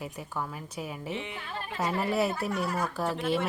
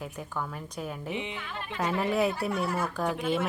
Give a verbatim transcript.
అయితే కామెంట్ చేయండి. ఫైనల్గా అయితే మేము ఒక గేమ్